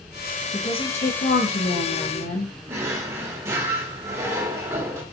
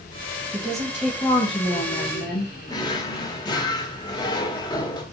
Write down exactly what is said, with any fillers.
It doesn't take long to know a man then.